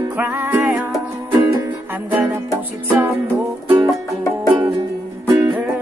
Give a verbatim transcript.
cry on. I'm gonna post it somewhere.